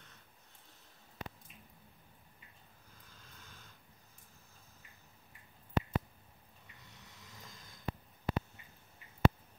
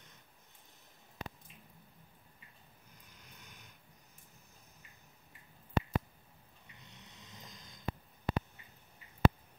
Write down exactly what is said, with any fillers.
(no speech)